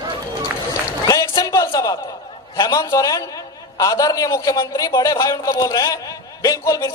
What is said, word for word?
नहीं, एक सिंपल सा बात है, हेमंत सोरेन आदरणीय मुख्यमंत्री बड़े भाई उनको बोल रहे हैं बिल्कुल